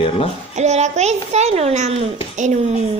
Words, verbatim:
Allora, questa è in, una, in un